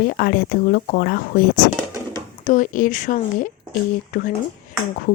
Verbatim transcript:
আর এতগুলো করা হয়েছে। তো এর সঙ্গে এই একটুখানি ঘুগনি